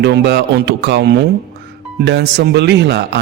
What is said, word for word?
domba untuk kaummu, dan sembelihlah